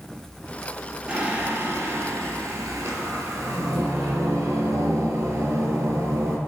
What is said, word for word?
(no speech)